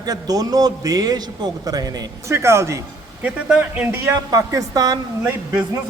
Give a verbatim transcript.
ਕਿ ਦੋਨੋਂ ਦੇਸ਼ ਭੁਗਤ ਰਹੇ ਨੇ। ਸਤਿ ਸ਼੍ਰੀ ਅਕਾਲ ਜੀ। ਕਿਤੇ ਤਾਂ ਇੰਡੀਆ ਪਾਕਿਸਤਾਨ ਲਈ ਬਿਜ਼ਨਸ